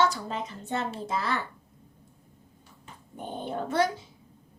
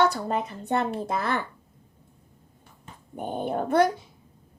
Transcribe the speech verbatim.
정말 감사합니다. 네, 여러분